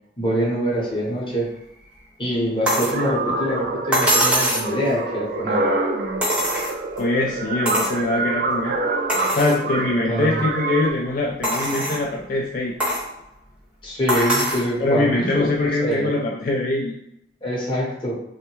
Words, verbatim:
volviéndome así de noche. Y las cosas lo repito y lo repito y no tengo ni idea que era poner. Oye, sí, entonces me va a quedar con él. O sea, técnicamente estoy entendiendo, tengo, la, tengo mi mente en la parte de fake. Sí, pues yo pero mi mente no sé por qué no tengo la parte de fake. Exacto.